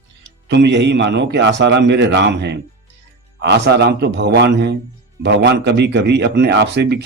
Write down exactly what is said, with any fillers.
तुम यही मानो कि आसाराम मेरे राम हैं। आसाराम तो भगवान हैं। भगवान कभी कभी अपने आप से भी